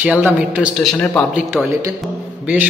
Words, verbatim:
Sealdah metro স্টেশনের public টয়লেটে বেশ